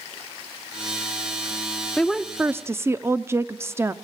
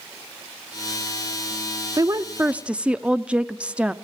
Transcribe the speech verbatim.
We went first to see old Jacob Stone.